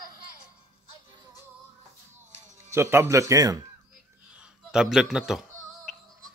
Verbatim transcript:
So, tablet ngayon. Tablet na to.